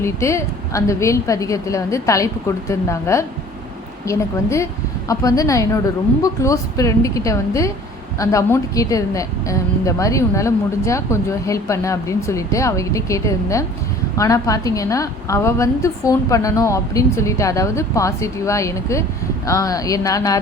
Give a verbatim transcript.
சொல்லிட்டு அந்த வேல் பதிகத்தில் வந்து தலைப்பு கொடுத்துருந்தாங்க. எனக்கு வந்து அப்போ வந்து நான் என்னோடய ரொம்ப க்ளோஸ் ஃப்ரெண்டுக்கிட்ட வந்து அந்த அமௌண்ட் கேட்டிருந்தேன். இந்த மாதிரி உன்னால் முடிஞ்சால் கொஞ்சம் ஹெல்ப் பண்ண அப்படின்னு சொல்லிட்டு அவகிட்ட கேட்டிருந்தேன். ஆனால் பார்த்திங்கன்னா அவள் வந்து ஃபோன் பண்ணணும் அப்படின்னு சொல்லிட்டு, அதாவது பாசிட்டிவாக எனக்கு நான்